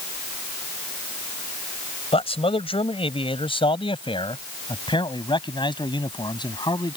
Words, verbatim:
But some other German aviators saw the affair, apparently recognized our uniforms, and hardly